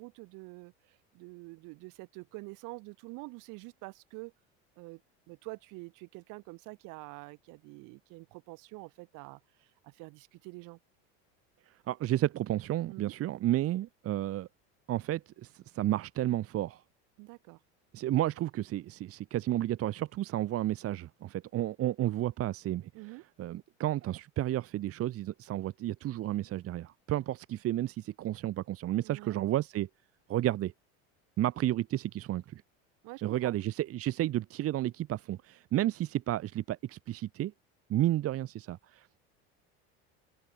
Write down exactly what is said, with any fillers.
route de de de de cette connaissance de tout le monde ou c'est juste parce que, heu, bah, toi tu es tu es quelqu'un comme ça qui a qui a des qui a une propension en fait à à faire discuter les gens? Alors j'ai cette propension, bien Mmh. sûr, mais heu, en fait, ç ça marche tellement fort. D'accord. C'est moi je trouve que c'est c'est c'est quasiment obligatoire et surtout ça envoie un message, en fait. On on on le voit pas assez, mais Mmh mh. hem, quand un supérieur fait des choses, ils ça envoie il y a toujours un message derrière. Peu importe ce qu'il fait, même si c'est conscient ou pas conscient. Le message que Ouais. j'envoie, c'est: «Regardez, ma priorité, c'est qu'ils soient inclus. Ouais, je comprends. Regardez», j'essaie j'essaye de le tirer dans l'équipe à fond. Même si c'est pas je l'ai pas explicité, mine de rien, c'est ça.